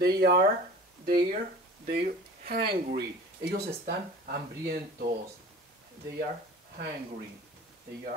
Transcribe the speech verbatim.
They are, they're, they're hungry. Ellos están hambrientos. They are hungry. They are